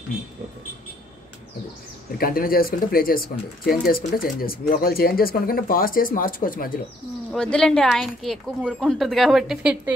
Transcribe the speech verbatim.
అది మీరు కంటిన్యూ చేసుకుంటే ప్లే చేసుకోండి, చేంజ్ చేసుకుంటే చేంజ్ చేసుకోండి. మీరు ఒకవేళ చేంజ్ చేసుకోండి పాస్ చేసి మార్చుకోవచ్చు మధ్యలో. వద్దులేండి ఆయనకి ఎక్కువ మురుకుంటుంది కాబట్టి పెట్టి